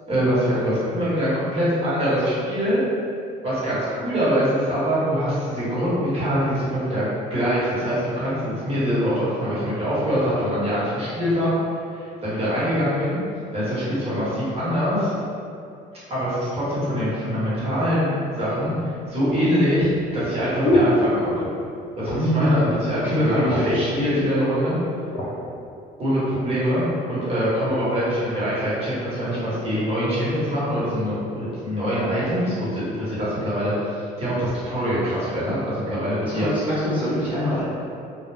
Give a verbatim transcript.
äh, was ja, was immer wieder ein komplett anderes Spiel, was ganz cool aber ist, ist aber, du hast diese Grundmechanik ist immer wieder gleich. Das heißt, du kannst, das ist mir sehr, sehr oft aufgefallen, weil ich immer wieder aufgehört habe, dann ein Jahr nicht gespielt habe, dann wieder reingegangen bin. Dann ist das Spiel zwar massiv anders, aber es ist trotzdem von den fundamentalen Sachen so ähnlich, dass ich einfach wieder anfangen konnte. Weißt du, was ich meine? Also, dass ich einfach dann einfach wieder gespielt wieder eine Runde, ohne Probleme und äh, komme aber auch relativ schnell wieder rein. Klar, ich check dann zwar nicht, was die neuen Champions machen oder diese, neu- oder die neuen Items, wo sie, wo sie das mittlerweile, die haben auch das Tutorial krass verändert. Also mittlerweile wird dir, Sagst, sagst du uns da wirklich einmal?